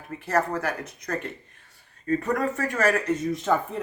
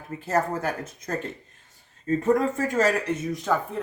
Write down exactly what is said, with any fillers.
to be careful with that. It's tricky. If you put it in the refrigerator, as you start feeling